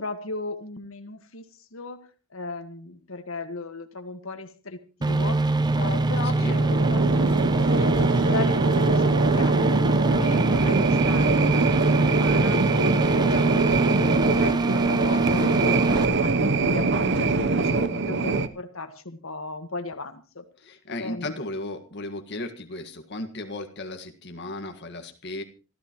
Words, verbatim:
proprio un menù fisso, ehm, perché lo, lo trovo un po' restrittivo, però dare portarci un po', un po' di avanzo. Eh, intanto Ehm, volevo, volevo chiederti questo, quante volte alla settimana fai la spesa?